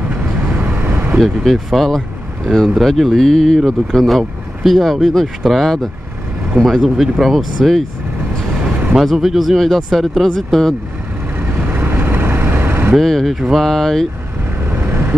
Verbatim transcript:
E aqui quem fala é André de Lira, do canal Piauí na Estrada, com mais um vídeo pra vocês. Mais um videozinho aí da série Transitando. Bem, a gente vai